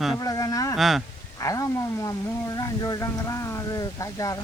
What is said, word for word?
இவ்வளோதானா? அதான் மூணு வருடம் அஞ்சு வருடங்கிறான், அது காய்ச்ச ஆரம்பிச்சு.